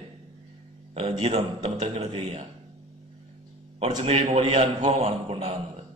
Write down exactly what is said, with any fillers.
ജീവിതം നമ്മൾ തിരഞ്ഞെടുക്കുകയാണ്. അവിടെ ചെന്ന് കഴിയുമ്പോൾ വലിയ അനുഭവമാണ് നമുക്കുണ്ടാകുന്നത്.